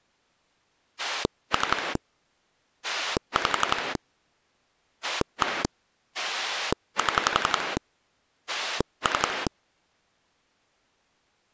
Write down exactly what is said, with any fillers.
(no speech)